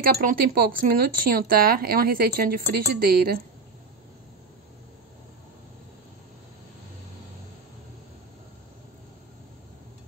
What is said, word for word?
Fica pronto em poucos minutinhos, tá? É uma receitinha de frigideira.